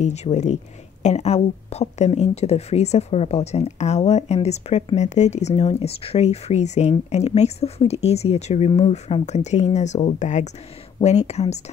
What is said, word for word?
individually, and I will pop them into the freezer for about an hour. And this prep method is known as tray freezing, and it makes the food easier to remove from containers or bags when it comes